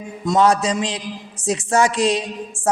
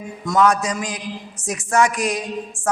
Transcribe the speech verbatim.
माध्यमिक शिक्षा के